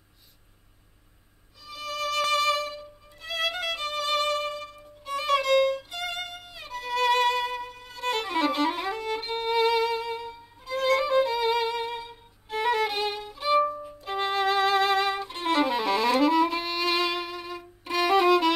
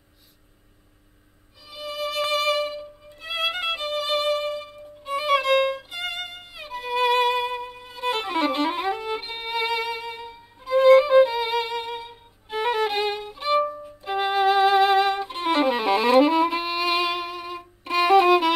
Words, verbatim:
(no speech)